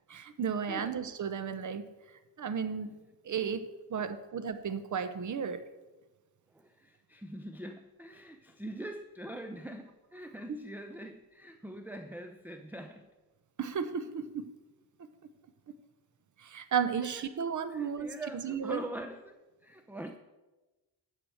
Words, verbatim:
No, I understood. I mean, like, I mean, it wa- would have been quite weird. Yeah, she just turned and she was like, "Who the hell said that?" Um, is she the one who was You chasing know, you? what? What?